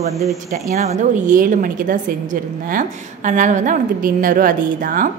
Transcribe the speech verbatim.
வந்து வச்சுட்டேன். ஏன்னா வந்து ஒரு ஏழு மணிக்கு தான் செஞ்சுருந்தேன். அதனால் வந்து அவனுக்கு டின்னரும் அதே தான்.